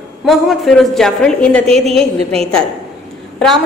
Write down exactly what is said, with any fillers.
முகமது ஃபிரோஸ் ஜாஃபர் இந்த தேதியை நிர்ணயித்தார். ராம